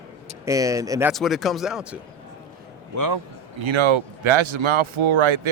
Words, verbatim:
And, and that's what it comes down to. Well, you know, that's a mouthful right there.